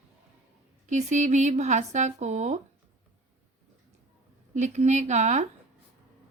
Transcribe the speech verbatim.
किसी भी भाषा को लिखने का